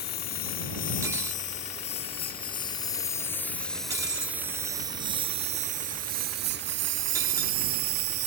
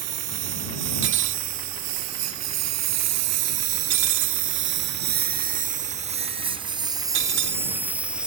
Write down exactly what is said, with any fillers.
(no speech)